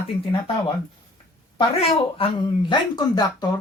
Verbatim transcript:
ating tinatawag, pareho ang line conductor